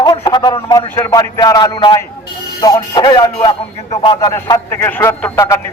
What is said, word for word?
তখন সাধারণ মানুষের বাড়িতে আর আলু নাই, তখন সেই আলু এখন কিন্তু বাজারে ষাট থেকে সত্তর টাকার